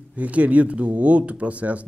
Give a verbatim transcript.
requerido do outro processo